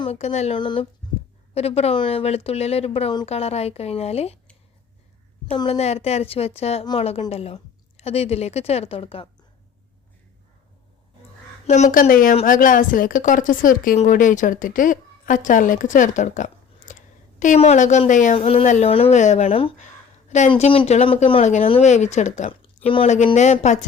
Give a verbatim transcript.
നമുക്ക് നല്ലോണം ഒന്ന് ഒരു ബ്രൗൺ വെളുത്തുള്ളിയിൽ ഒരു ബ്രൗൺ കളറായി കഴിഞ്ഞാൽ നമ്മൾ നേരത്തെ അരച്ച് വെച്ച മുളകുണ്ടല്ലോ അത് ഇതിലേക്ക് ചേർത്ത് കൊടുക്കാം. നമുക്ക് എന്ത് ചെയ്യാം, ആ ഗ്ലാസ്സിലേക്ക് കുറച്ച് സിർക്കയും കൂടി ഒഴിച്ചു കൊടുത്തിട്ട് അച്ചാറിലേക്ക് ചേർത്ത് കൊടുക്കാം. ഈ മുളക് എന്ത് ചെയ്യാം, ഒന്ന് നല്ലോണം വേവണം. ഒരു അഞ്ച് മിനിറ്റോളം നമുക്ക് മുളകിനെ ഒന്ന് വേവിച്ചെടുക്കാം. ഈ മുളകിൻ്റെ പച്ച